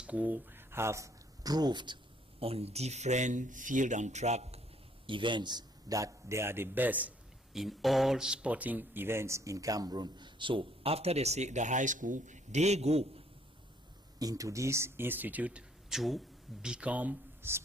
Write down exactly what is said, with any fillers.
school have proved on different field and track events that they are the best in all sporting events in Cameroon. So after the, the high school, they go into this institute to become